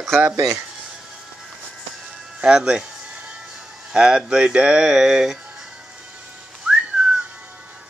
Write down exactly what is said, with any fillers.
Clapping. Hadley. Hadley Day.